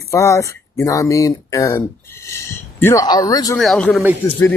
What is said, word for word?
five, you know what I mean? And, you know, originally I was going to make this video